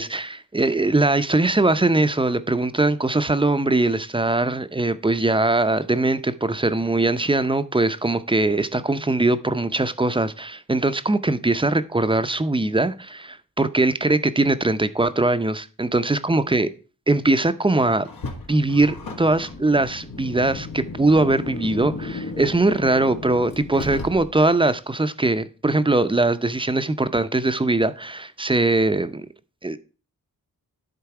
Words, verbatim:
eh, la historia se basa en eso, le preguntan cosas al hombre y el estar eh, pues ya demente por ser muy anciano, pues como que está confundido por muchas cosas. Entonces como que empieza a recordar su vida porque él cree que tiene treinta y cuatro años. Entonces como que empieza como a vivir todas las vidas que pudo haber vivido. Es muy raro, pero tipo se ve como todas las cosas que, por ejemplo, las decisiones importantes de su vida se... eh,